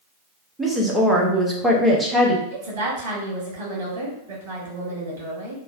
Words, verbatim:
Missus Orr, who was quite rich, had to. It's about time you was a comin' over, replied the woman in the doorway.